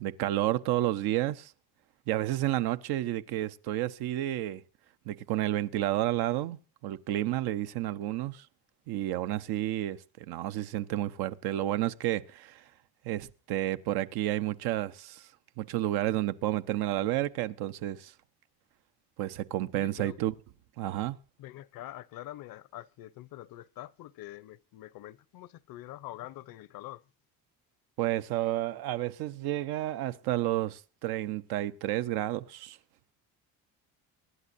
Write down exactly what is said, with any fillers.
de calor todos los días y a veces en la noche de que estoy así de, de que con el ventilador al lado o el clima le dicen algunos y aún así, este, no, sí se siente muy fuerte. Lo bueno es que, este, por aquí hay muchas, muchos lugares donde puedo meterme a la alberca, entonces, pues se Sí, compensa. ¿Y pero tú? Ajá. ven acá, aclárame a, a qué temperatura estás porque me, me comentas como si estuvieras ahogándote en el calor. Pues a, a veces llega hasta los treinta y tres grados.